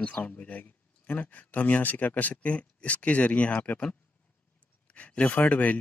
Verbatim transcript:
Found हो जाएगी, है ना। तो हम यहाँ से क्या कर सकते हैं, इसके जरिए यहाँ पे अपन रेफर्ड वैल्यू